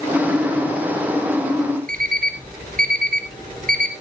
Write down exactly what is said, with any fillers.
(no speech)